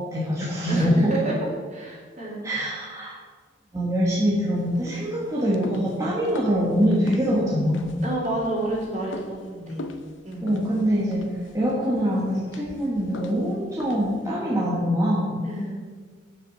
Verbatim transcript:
돼 가지고 예. 아 열심히 들었는데 생각보다 요가가 땀이 나더라고. 오늘 되게 더웠잖아. 아 맞아. 오늘도 날이 더웠는데. 어 음. 근데 이제 에어컨을 안에서 틀 켰는데 엄청 땀이 나는 거야. 예.